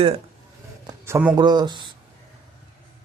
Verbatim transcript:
সমগ্র